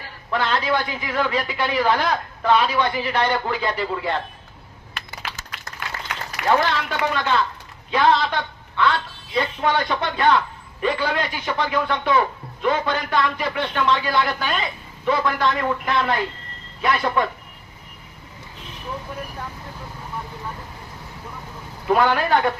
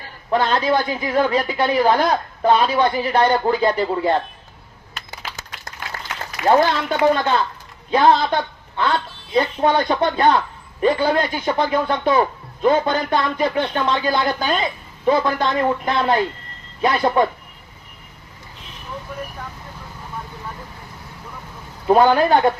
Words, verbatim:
पण आदिवासींची जर या ठिकाणी झालं तर आदिवासींची डायरेक्ट गुडघ्यात ते गुडघ्यात. एवढा अंत पाहू नका. घ्या आता आज एक तुम्हाला शपथ घ्या, एकलव्याची शपथ घेऊन सांगतो, जोपर्यंत आमचे प्रश्न मार्गी लागत नाही तोपर्यंत आम्ही उठणार नाही. घ्या शपथ. तुम्हाला नाही लागत